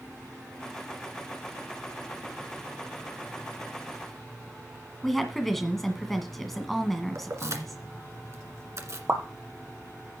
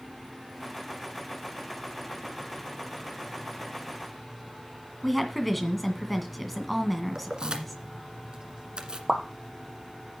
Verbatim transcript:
We had provisions and preventatives and all manner of supplies.